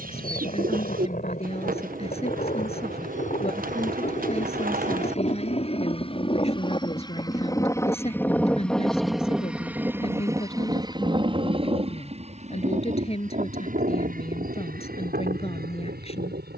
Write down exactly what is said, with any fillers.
Speaking on the hill where the owl simply sits in Suffolk were appointed to place themselves behind the hill on which the robbers were encamped. The second and most considerable had been put under the command of Lord Godalming, and ordered him to attack the enemy in front and bring on the action.